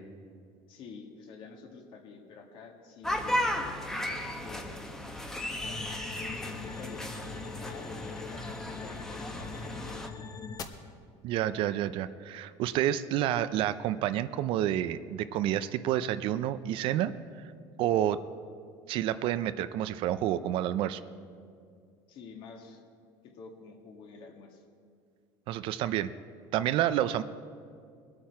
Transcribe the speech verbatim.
Sí, o sea, ya nosotros también, pero acá sí. ¡Marta! Ya, ya, ya, ya. ¿Ustedes la, la acompañan como de, de comidas tipo desayuno y cena? ¿O si la pueden meter como si fuera un jugo, como al almuerzo? Sí, más que todo como jugo en el almuerzo. Nosotros también. También la, la usamos.